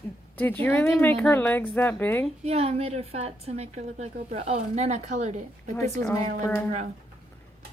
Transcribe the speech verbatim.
Did you yeah, really make Nana, her legs that big? Yeah, I made her fat to make her look like Oprah. Oh, Nana colored it, but like this was Oprah. Marilyn Monroe.